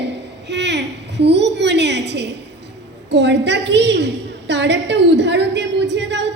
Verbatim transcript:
হ্যাঁ, খুব মনে আছে। কর্তা কি? তার একটা উদাহরণ দিয়ে বুঝিয়ে দাও।